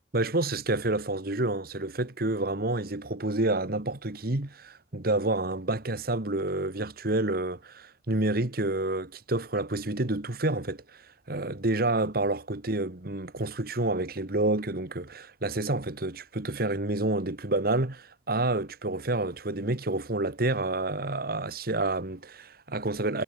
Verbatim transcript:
Bah, je pense que c'est ce qui a fait la force du jeu, hein. C'est le fait que vraiment ils aient proposé à n'importe qui d'avoir un bac à sable euh, virtuel euh, numérique euh, qui t'offre la possibilité de tout faire en fait. Euh, déjà par leur côté euh, hum, construction avec les blocs, donc euh, là c'est ça en fait, tu peux te faire une maison des plus banales à euh, tu peux refaire, euh, tu vois des mecs qui refont la terre à, à, à, à- à- comment ça s'appelle?